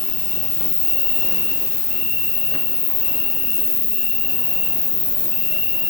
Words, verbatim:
(no speech)